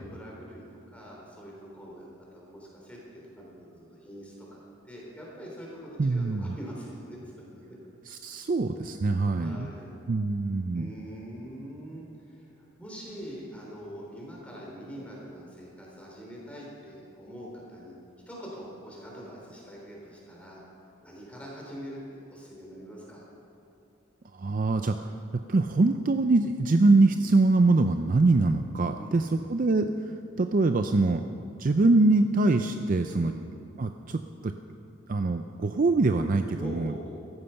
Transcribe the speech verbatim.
ブラグ類とかそういうところあともしくは設定とかの品質とかってやっぱりそういうところで違うとこありますよね。そうですね、はい。ううーん。ん。もし、あの、今からミニマルな生活を始めたいって思う方に、一言もしアドバイスしてあげるとしたら、何から始めるってお勧めになりますか？ああ、じゃあ、やっぱり本当に自分に必要なものは何なのか。で、そこで例えばその、自分に対してその、あ、ちょっとあの、ご褒美ではないけども、ほうほうほう。